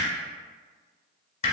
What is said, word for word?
(no speech)